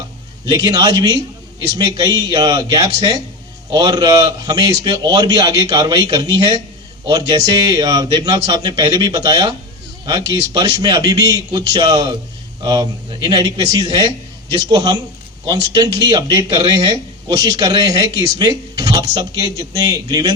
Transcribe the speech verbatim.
लेकिन आज भी इसमें कई गैप्स हैं और हमें इस पे और भी आगे कार्रवाई करनी है। और जैसे देवनाथ साहब ने पहले भी बताया कि स्पर्श में अभी भी कुछ इनएडिक्वेसीज है जिसको हम कॉन्स्टेंटली अपडेट कर रहे हैं, कोशिश कर रहे हैं कि इसमें आप सबके जितने ग्रीवेंस